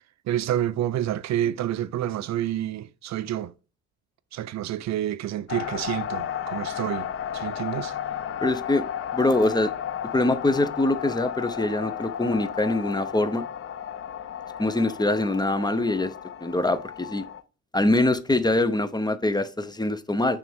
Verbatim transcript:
Y a veces también me pongo a pensar que tal vez el problema soy, soy yo. O sea, que no sé qué, qué sentir, qué siento, cómo estoy. ¿Sí me entiendes? Pero es que, bro, o sea, el problema puede ser tú lo que sea, pero si ella no te lo comunica de ninguna forma, es como si no estuvieras haciendo nada malo y ella se esté poniendo brava porque sí. Al menos que ella de alguna forma te diga, estás haciendo esto mal.